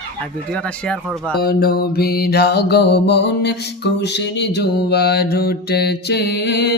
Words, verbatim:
আর ভিডিওটা শেয়ার করবা। নবীর আগমন খুশির জোয়ার উঠেছে।